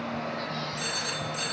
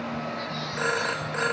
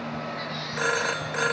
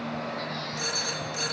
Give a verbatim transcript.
(no speech)